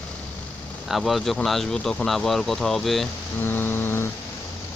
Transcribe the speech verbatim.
আবার যখন আসবো তখন আবার কথা হবে।